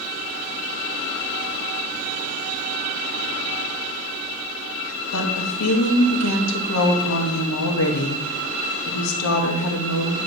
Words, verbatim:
But the feeling began to grow upon him already that his daughter had a role